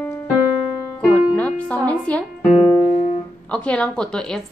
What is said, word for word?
กดนับสองเน้นเสียงโอเคลองกดตัว F